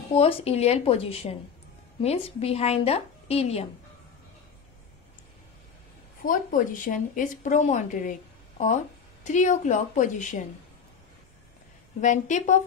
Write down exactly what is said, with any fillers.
post ileal position, means behind the ileum. Fourth position is promontoric or three o'clock position. When tip of